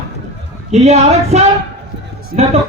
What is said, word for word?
कि ये आरक्षण न तो